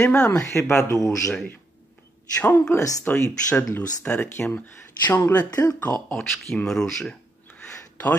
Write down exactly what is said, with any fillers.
Trzymam chyba dłużej. Ciągle stoi przed lusterkiem, ciągle tylko oczki mruży. To